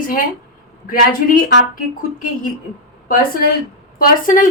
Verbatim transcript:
है, ग्रेजुअली आपके खुद के पर्सनल पर्सनल